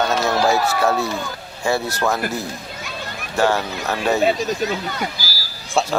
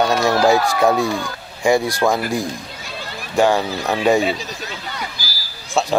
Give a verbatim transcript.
yang baik sekali, Heri Swandi dan Andayu.